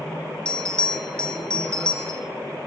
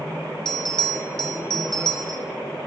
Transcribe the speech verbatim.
(no speech)